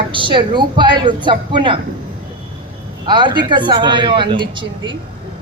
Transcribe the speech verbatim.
లక్ష రూపాయలు చప్పున ఆర్థిక సహాయం అందించింది.